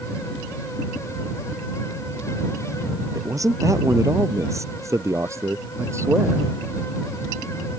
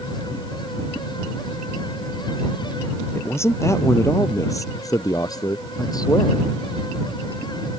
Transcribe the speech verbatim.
"It wasn't that one at all, miss," said the ostler, "I swear."